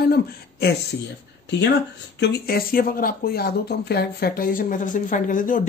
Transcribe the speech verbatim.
हम S C F, ठीक है ना, क्योंकि एस सी एफ अगर आपको याद हो तो हम फैक्टराइजेशन मेथड से भी फाइंड करते थे और